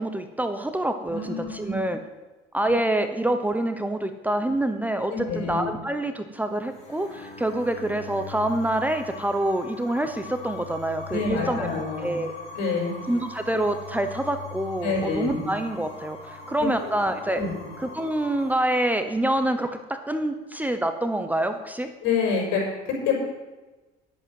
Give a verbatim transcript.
경우도 있다고 하더라고요. 진짜 음. 짐을 아예 잃어버리는 경우도 있다 했는데 어쨌든 나름 네네. 빨리 도착을 했고 결국에 그래서 다음 날에 이제 바로 이동을 할 수 있었던 거잖아요, 그 네 일정에 맞게. 맞아요. 네. 짐도 제대로 잘 찾았고 어 너무 네네. 다행인 것 같아요. 그러면 약간 이제 음. 그분과의 인연은 그렇게 딱 끝이 났던 건가요, 혹시? 네. 그러니까 그때